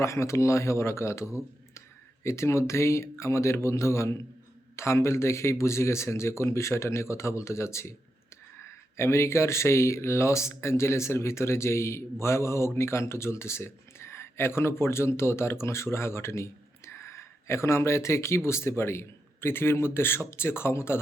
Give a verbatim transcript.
রাহমাতুল্লাহি ওয়া বারাকাতুহু। ইতিমধ্যেই আমাদের বন্ধুগণ থাম্বনেল দেখেই বুঝে গেছেন যে কোন বিষয়টা নিয়ে কথা বলতে যাচ্ছি। আমেরিকার সেই লস অ্যাঞ্জেলেসের ভিতরে যেই ভয়াবহ অগ্নিকাণ্ড জ্বলতেছে, এখনও পর্যন্ত তার কোনো সুরাহা ঘটেনি। এখন আমরা এতে কি বুঝতে পারি? পৃথিবীর মধ্যে সবচেয়ে ক্ষমতা